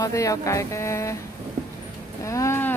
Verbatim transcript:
我哋有計嘅啊！